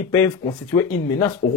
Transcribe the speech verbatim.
peuvent constituer une menace au